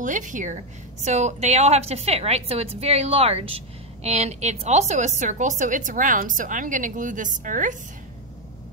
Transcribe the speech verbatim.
live here. So they all have to fit, right? So it's very large. And it's also a circle, so it's round. So I'm going to glue this earth